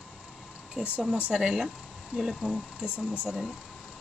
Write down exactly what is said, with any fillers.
queso mozzarella. Yo le pongo queso mozzarella.